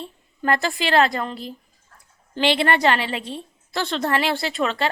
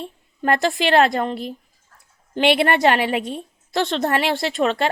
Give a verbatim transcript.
मैं तो फिर आ जाऊंगी। मेघना जाने लगी तो सुधा ने उसे छोड़कर